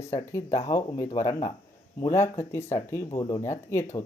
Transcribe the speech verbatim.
साठी दहा उमेदवारांना मुलाखतीसाठी बोलवण्यात येत होते.